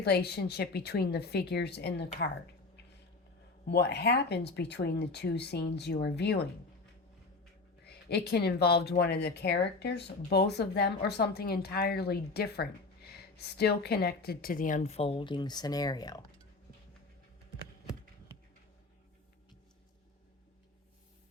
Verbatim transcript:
relationship between the figures in the card. What happens between the two scenes you are viewing. It can involve one of the characters, both of them, or something entirely different, still connected to the unfolding scenario.